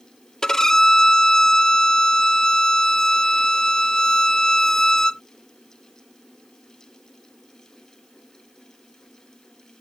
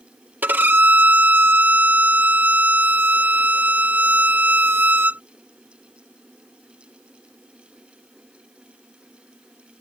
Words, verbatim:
(no speech)